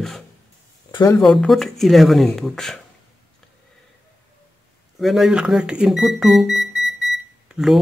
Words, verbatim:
twelve output, eleven input. When I will connect input to low